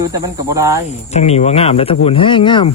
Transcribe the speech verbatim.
แต่มันกับบ่ได้ทางนี้ว่างามแล้วตะพูนให้งาม